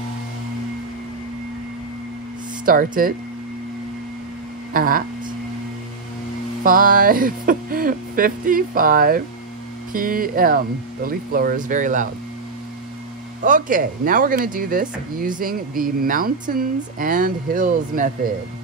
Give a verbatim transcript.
started at five fifty-five p m The leaf blower is very loud. Okay, now we're going to do this using the mountains and hills method.